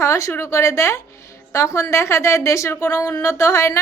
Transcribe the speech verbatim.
খাওয়া শুরু করে দেয়, তখন দেখা যায় দেশের কোনো উন্নত হয় না।